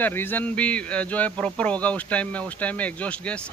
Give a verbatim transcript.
reason भी जो है प्रॉपर होगा उस टाइम में उस टाइम में एग्जॉस्ट गैस